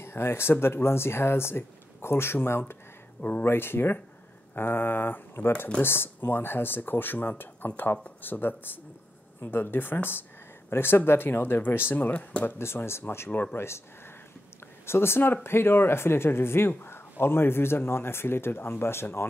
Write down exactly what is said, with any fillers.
uh, except that Ulanzi has a cold shoe mount right here, uh, but this one has a cold shoe mount on top, so that's the difference. But except that, you know, they're very similar, but this one is much lower price. So this is not a paid or affiliated review. All my reviews are non-affiliated, unbiased, and honest.